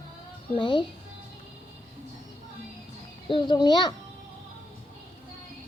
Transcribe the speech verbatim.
ไหนอยู่ตรงเนี้ย